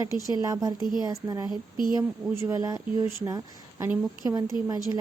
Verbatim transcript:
साठीचे लाभार्थी हे असणार आहेत पी एम उज्ज्वला योजना आणि मुख्यमंत्री माझी